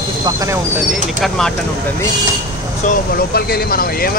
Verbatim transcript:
పక్కనే ఉంటుంది liquor mart అని ఉంటుంది. సో లోపలికి వెళ్ళి మనం ఏమైనా